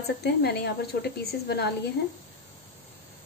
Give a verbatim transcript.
सकते हैं। मैंने यहाँ पर छोटे पीसेस बना लिए हैं।